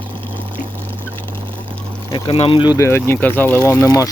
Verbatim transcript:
Як нам люди одні казали, вам нема